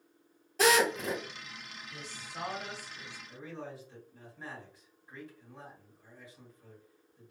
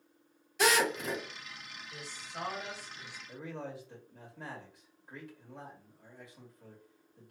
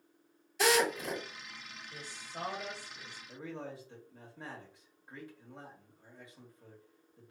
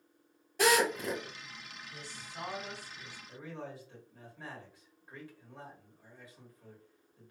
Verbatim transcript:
This sawdust is I realize that mathematics, Greek and Latin, are excellent for the